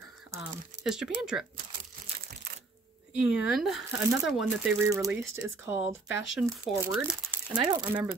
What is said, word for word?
um, his Japan trip. And another one that they re-released is called Fashion Forward. And I don't remember